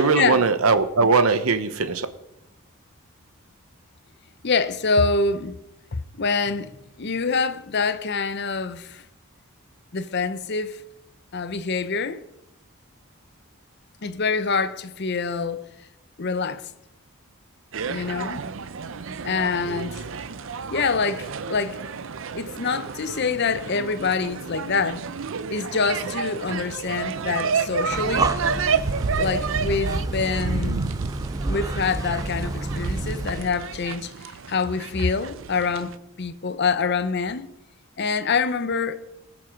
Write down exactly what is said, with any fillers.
I really yeah. want to, I, I want to hear you finish up. Yeah, so when you have that kind of defensive uh, behavior, it's very hard to feel relaxed, you know? And yeah, like, like it's not to say that everybody is like that. It's just to understand that socially, like we've been, we've had that kind of experiences that have changed how we feel around people, uh, around men. And I remember